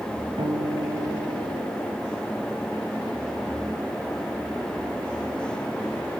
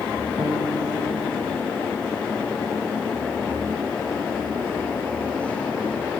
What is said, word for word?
(no speech)